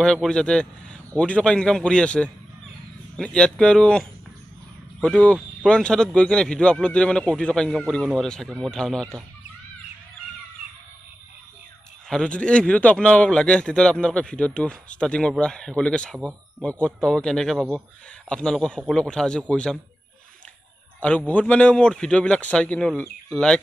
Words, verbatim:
সহায় কৰি যাতে কোটি টকা ইনকাম কৰি আছে মানে ইয়াতকৈ আৰু হয়তো পুৰণ চাইডত গৈ কিনে ভিডিঅ' আপলোড দিলে মানে কোটি টকা ইনকাম কৰিব নোৱাৰে চাগে মোৰ ধাৰণা এটা আৰু যদি এই ভিডিঅ'টো আপোনালোকক লাগে তেতিয়াহ'লে আপোনালোকে ভিডিঅ'টো ষ্টাৰ্টিঙৰ পৰা শেষলৈকে চাব মই ক'ত পাব কেনেকৈ পাব আপোনালোকৰ সকলো কথা আজি কৈ যাম আৰু বহুত মানে মোৰ ভিডিঅ'বিলাক চাই কিন্তু লাইক